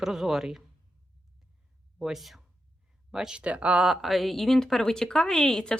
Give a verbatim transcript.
прозорий. Ось. Бачите? А, а, і він тепер витікає, і це